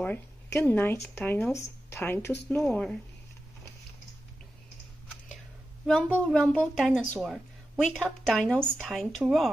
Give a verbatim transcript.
Good night, Dinos, time to snore. Rumble, rumble, dinosaur, wake up, Dinos, time to roar.